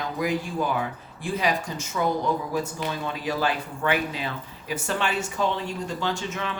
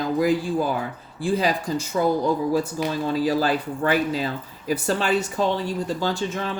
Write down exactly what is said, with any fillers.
where you are. You have control over what's going on in your life right now. If somebody's calling you with a bunch of drama,